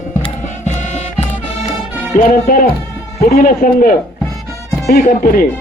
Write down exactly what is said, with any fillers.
यानंतर पुढील संघ टी कंपनी